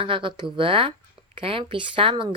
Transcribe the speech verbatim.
Langkah kedua, kalian bisa mengganti